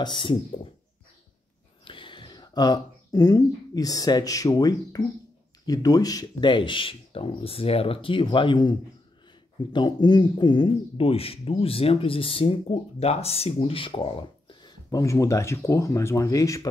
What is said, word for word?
a cinco. Uh, um e sete, oito e dois, dez. Então, zero aqui, vai um. Então, um com um, dois. duzentos e cinco da segunda escola. Vamos mudar de cor mais uma vez.